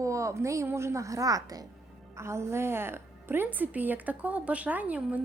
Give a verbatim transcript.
в неї можна грати. Але, в принципі, як такого бажання в мене